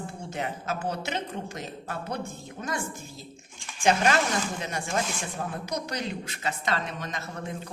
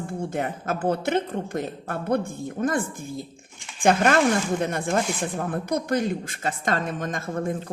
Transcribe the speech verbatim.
буде або три крупи, або дві. У нас дві. Ця гра у нас буде називатися з вами попелюшка. Станемо на хвилинку